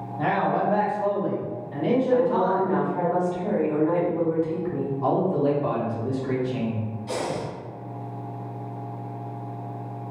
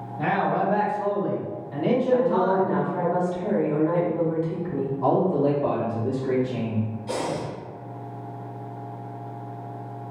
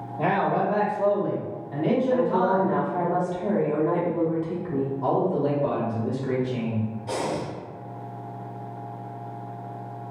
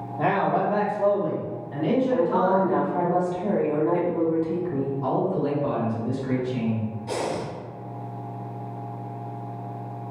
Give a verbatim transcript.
Now, run back slowly. An inch at a time. Now, for I must hurry, or night will overtake me. All of the lake bottoms of this great chain